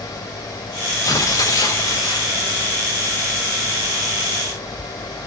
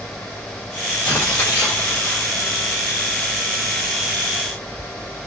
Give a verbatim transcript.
(no speech)